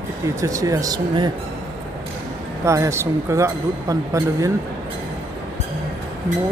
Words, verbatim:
Iti chachi asung e pa asung kaga lut pan pan win mo